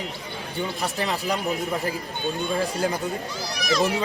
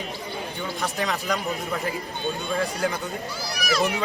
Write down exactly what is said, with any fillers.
যখন first time আসলাম বন্ধুর বাসায়, বন্ধুর বাসায় ছিলাম এতদিন, এই বন্ধু